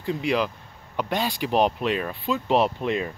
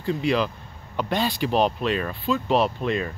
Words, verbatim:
You can be a, a basketball player, a football player.